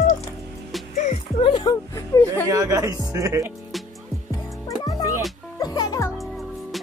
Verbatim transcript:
Wala. Kaya guys. Wala na. Sige. Wala na.